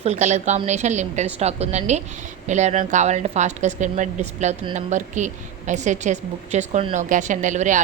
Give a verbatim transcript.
Full colour combination, limited stock ఉందండి. మీరు ఎవరైనా కావాలంటే ఫాస్ట్గా స్క్రీన్ మీద డిస్ప్లే అవుతున్న నెంబర్కి మెసేజ్ చేసి బుక్ చేసుకోండి. No cash on delivery.